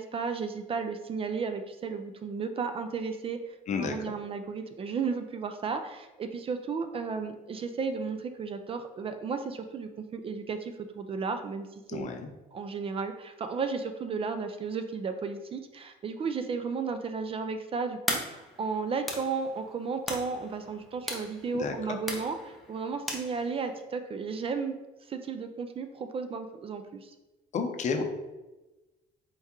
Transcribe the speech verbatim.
pas, j'hésite pas à le signaler avec, tu sais, le bouton «Ne pas intéresser», pour Mmh, vraiment dire à d'accord. mon algorithme: «Je ne veux plus voir ça» et puis surtout, hem, j'essaye de montrer que j'adore bah, moi, c'est surtout du contenu éducatif autour de l'art, même si c'est Ouais. en général enfin, en vrai, j'ai surtout de l'art, de la philosophie, de la politique, mais du coup, j'essaye vraiment d'interagir avec ça, du coup, en likant, en commentant, en passant du temps sur les vidéos, en D'accord. m'abonnant, pour vraiment signaler à TikTok que j'aime ce type de contenu, propose-moi en plus. OK.